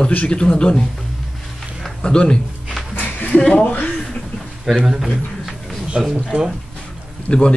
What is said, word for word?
Θα ρωτήσω και τον Αντώνη. Αντώνη. Περίμενε. Λοιπόν,